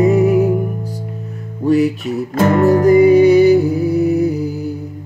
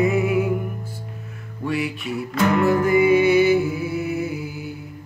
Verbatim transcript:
We keep memories.